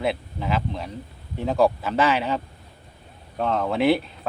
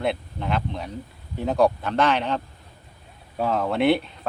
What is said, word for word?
สำเร็จนะครับเหมือนที่นักกบทำได้นะครับก็วันนี้